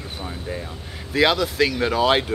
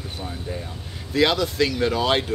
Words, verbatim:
microphone down. The other thing that I do